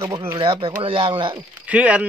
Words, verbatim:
ตัวบ่คือแล้วไปคนละอย่างแล้วคืออัน